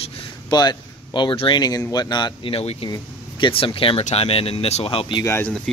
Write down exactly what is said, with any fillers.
But while we're draining and whatnot, you know, we can get some camera time in, and this will help you guys in the future.